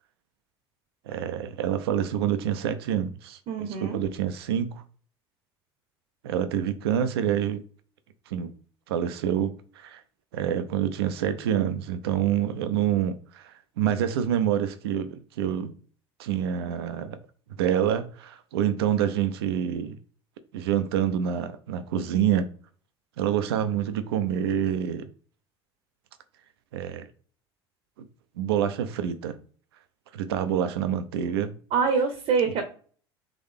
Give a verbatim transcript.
É, ela faleceu quando eu tinha sete anos. Isso foi quando eu Uhum. tinha cinco. Ela teve câncer e aí, enfim, faleceu, é, quando eu tinha sete anos. Então, eu não. Mas essas memórias que, eu- que eu tinha dela, ou então da gente jantando na, na cozinha, ela gostava muito de comer bolacha frita. Fritava bolacha na manteiga. Ah, eu sei. que-